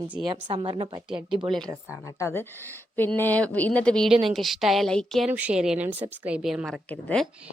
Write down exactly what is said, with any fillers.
ചെയ്യാം. സമ്മറിന് പറ്റിയ അടിപൊളി ഡ്രസ്സാണ് കേട്ടോ അത്. പിന്നെ ഇന്നത്തെ വീഡിയോ നിങ്ങൾക്ക് ഇഷ്ടമായാൽ ലൈക്ക് ചെയ്യാനും ഷെയർ ചെയ്യാനും സബ്സ്ക്രൈബ് ചെയ്യാനും മറക്കരുത്.